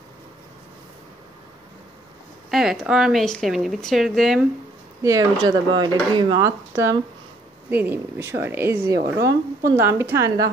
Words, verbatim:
Evet, örme işlemini bitirdim. Diğer uca da böyle düğümü attım. Dediğim gibi şöyle eziyorum. Bundan bir tane daha